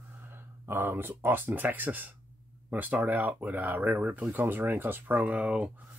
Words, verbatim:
Um, so Austin, Texas. I'm going to start out with uh, Rhea Ripley comes to the ring, cuts a promo.